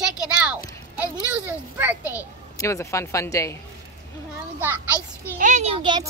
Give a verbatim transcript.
Check it out. It's News's birthday. It was a fun, fun day. Mm-hmm. We got ice cream. And you get to